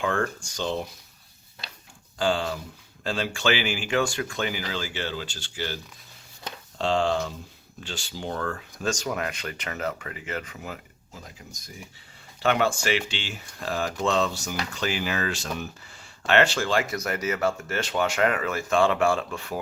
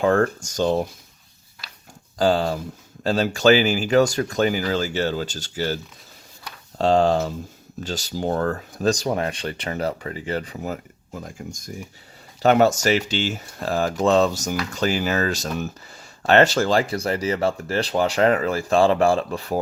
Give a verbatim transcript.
part. So, um, and then cleaning, he goes through cleaning really good, which is good. Um, just more, this one actually turned out pretty good from what, what I can see. Talking about safety, uh, gloves and cleaners, and I actually like his idea about the dishwasher. I hadn't really thought about it before.